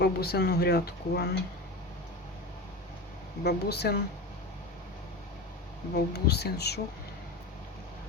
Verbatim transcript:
бабусину грядку. Бабусин, бабусин, що?